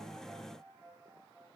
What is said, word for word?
(no speech)